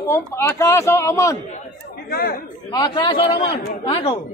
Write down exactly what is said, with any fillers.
आकाश और अमन, आकाश और अमन कहाँ गो?